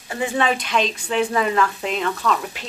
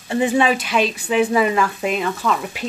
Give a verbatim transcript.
and there's no takes, there's no nothing. I can't repeat